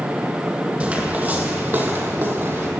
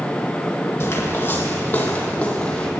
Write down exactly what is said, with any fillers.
(no speech)